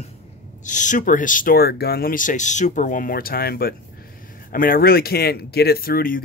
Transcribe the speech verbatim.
super historic gun. Let me say super one more time, but I mean, I really can't get it through to you